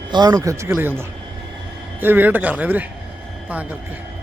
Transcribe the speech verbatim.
ਆਹ ਨੂੰ ਖਿੱਚ ਕੇ ਲੈ ਜਾਂਦਾ। ਇਹ ਵੇਟ ਕਰ ਰਿਹਾ ਵੀਰੇ, ਤਾਂ ਕਰਕੇ